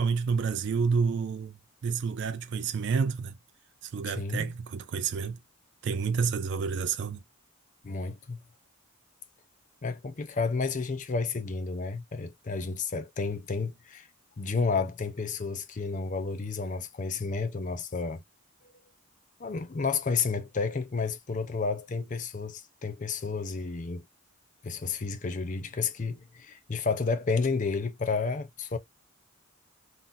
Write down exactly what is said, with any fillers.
principalmente no Brasil, do, desse lugar de conhecimento, né? Esse lugar Sim, técnico do conhecimento. Tem muita essa desvalorização, né? muito. É complicado, mas a gente vai seguindo, né? É, a gente sa- tem, tem, de um lado, tem pessoas que não valorizam o nosso conhecimento, nossa, nosso conhecimento técnico, mas por outro lado, tem pessoas, tem pessoas e pessoas físicas, jurídicas que de fato dependem dele para sua